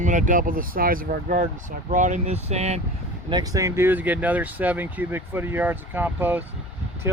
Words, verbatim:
I'm going to double the size of our garden. So I brought in this sand. The next thing to do is get another seven cubic foot of yards of compost.